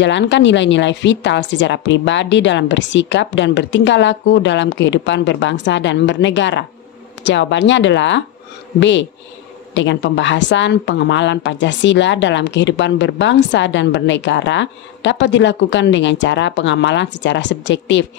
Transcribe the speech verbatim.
Jalankan nilai-nilai vital secara pribadi dalam bersikap dan bertingkah laku dalam kehidupan berbangsa dan bernegara. Jawabannya adalah B. Dengan pembahasan pengamalan Pancasila dalam kehidupan berbangsa dan bernegara dapat dilakukan dengan cara pengamalan secara subjektif,